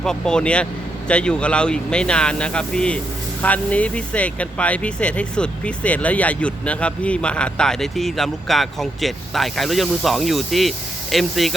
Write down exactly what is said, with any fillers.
เพราะโปรเนี้ยจะอยู่กับเราอีกไม่นานนะครับพี่คันนี้พิเศษกันไปพิเศษให้สุดพิเศษแล้วอย่าหยุดนะครับพี่มาหาต่ายได้ที่ลำลูกกาคลองเจ็ดต่ายขายรถยนต์มือสองอยู่ที่ เอ็ม ซี